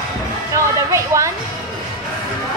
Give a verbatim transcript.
No, the red one.